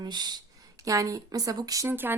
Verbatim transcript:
Yani mesela bu kişinin kendi